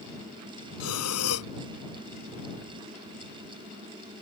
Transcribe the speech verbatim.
(no speech)